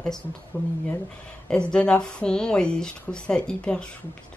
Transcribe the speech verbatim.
elles sont trop mignonnes. Elles se donnent à fond et je trouve ça hyper choupi.